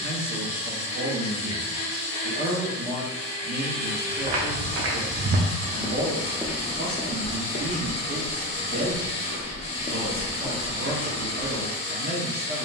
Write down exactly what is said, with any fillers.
potential of all music. The urban one needs to stress more custom being dead or construction of other